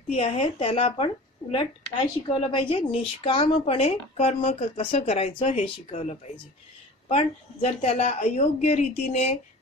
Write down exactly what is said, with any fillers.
ती आहे त्याला आपण उलट काय शिकवलं पाहिजे, निष्कामपणे कर्म कसं करायचं हे शिकवलं पाहिजे. पण जर त्याला अयोग्य रीतीने